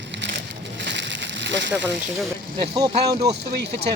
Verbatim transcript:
There's four pound or three for ten.